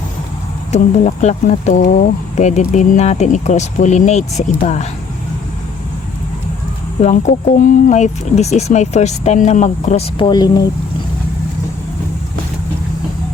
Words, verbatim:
Itong bulaklak na to, pwede din natin i-cross pollinate sa iba. Ewan ko kung my, this is my first time na mag cross pollinate.